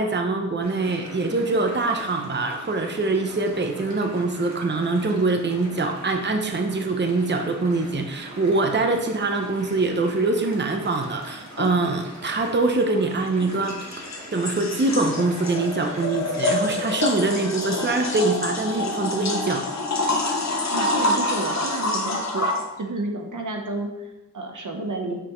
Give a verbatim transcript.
咱们国内也就只有大厂吧，或者是一些北京的公司可能能正规的给你缴，按按全基数给你缴这公积金。我待的其他的公司也都是，尤其是南方的，嗯，它都是给你按一个怎么说基本工资给你缴公积金，然后是它剩余的那部分虽然是给你发，但那部分不给你缴。就是那种大家都呃熟悉的理